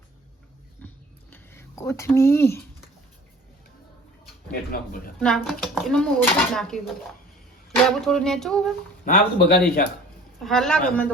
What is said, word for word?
कोथमीर એટલો બધો નાખ એનો મો ઓછો નાખી દો લેવું થોડું નેચું હવે ના બધું બગાડી શાક હાલ લાગે મને